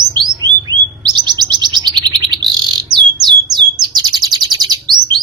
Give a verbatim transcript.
(no speech)